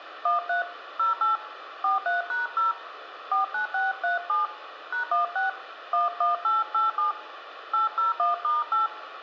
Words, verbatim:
(no speech)